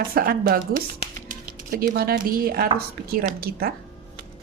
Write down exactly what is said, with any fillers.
perasaan bagus, bagaimana di arus pikiran kita.